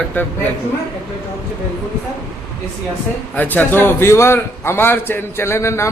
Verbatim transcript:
একটা আচ্ছা, তো ভিউয়ার আমার চ্যানেলের নাম